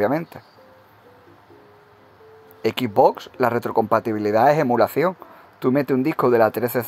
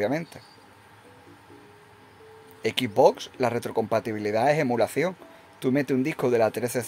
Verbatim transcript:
obviamente. Xbox, la retrocompatibilidad es emulación. Tú metes un disco de la trescientos